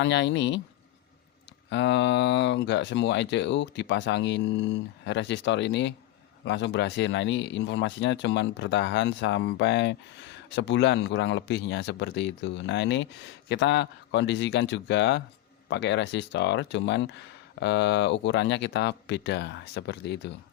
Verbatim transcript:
ini enggak eh, semua E C U dipasangin resistor ini langsung berhasil. Nah, ini informasinya cuman bertahan sampai sebulan kurang lebihnya seperti itu. Nah, ini kita kondisikan juga pakai resistor, cuman eh, ukurannya kita beda seperti itu.